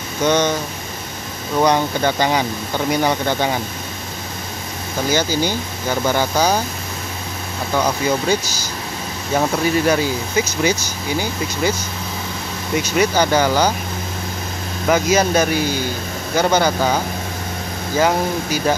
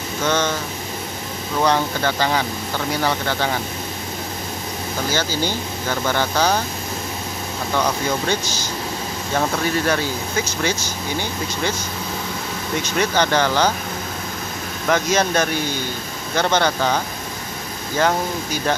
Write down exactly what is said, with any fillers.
ke ruang kedatangan, terminal kedatangan. Terlihat ini Garbarata atau Avio Bridge yang terdiri dari fixed bridge. Ini fixed bridge. Fixed bridge adalah bagian dari Garbarata yang tidak